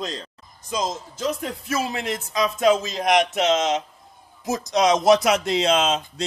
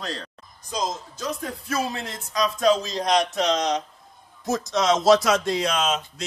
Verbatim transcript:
So just a few minutes after we had uh, put uh, watered the uh, the